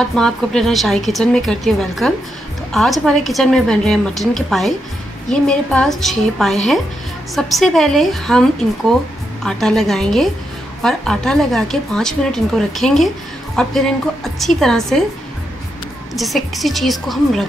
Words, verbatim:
मैं आपको अपने शाही किचन में करती हूँ वेलकम। तो आज हमारे किचन में बन रहे हैं मटन के पाए। ये मेरे पास छः पाए हैं। सबसे पहले हम इनको आटा लगाएंगे और आटा लगा के पाँच मिनट इनको रखेंगे और फिर इनको अच्छी तरह से जैसे किसी चीज़ को हम रख